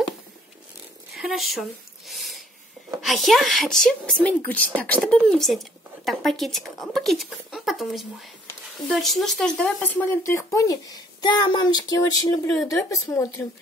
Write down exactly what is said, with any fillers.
Хорошо. А я хочу посмотреть Гуччи. Так, чтобы мне взять? Так, пакетик. Пакетик. Потом возьму. Дочь, ну что ж, давай посмотрим твоих пони. Да, мамочки, я очень люблю их. Давай посмотрим.